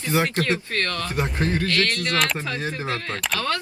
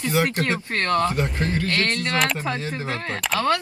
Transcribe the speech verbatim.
pislik yapıyor. iki dakika yürüyeceksin eldiven zaten. Taktı değil mi? Ama